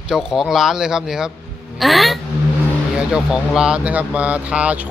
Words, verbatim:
เจ้าของร้านเลยครับนี่ครับนี่ครับเมียเจ้าของร้านนะครับมาท้าช